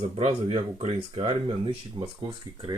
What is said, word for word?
Зобразив, як українська армія нищить московський Кремль.